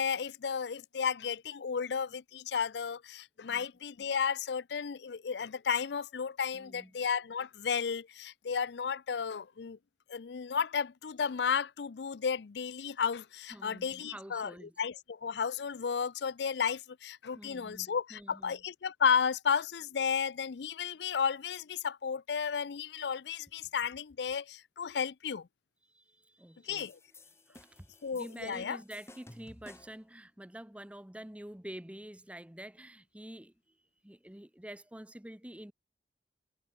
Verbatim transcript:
uh, if the if they are getting older with each other, might be they are certain at the time of low time that they are not well, they are not uh, mm, uh, not up to the mark to do their daily house uh, Hmm. daily uh, Household. life household works or their life routine Hmm. also. Uh, Hmm. if your pa- spouse is there, then he will be always be supportive and he will always be standing there to help you. Okay. Okay. The So yeah, marriage yeah. is that ki three person, matlab one of the new baby is like that. He, he, he responsibility in